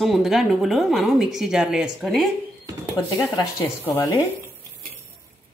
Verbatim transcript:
ముందుగా నువ్వులు మనం మిక్సీ జార్లో వేసుకొని కొద్దిగా క్రష్ చేసుకోవాలి.